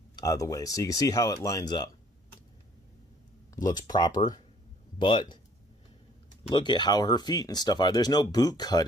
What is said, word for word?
out of the way. So you can see how it lines up. Looks proper, but look at how her feet and stuff are. There's no boot cut